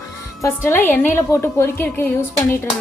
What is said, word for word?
first எல்லாம் எண்ணெயில போட்டு பொரிக்கிறதுக்கு யூஸ் பண்ணிட்டு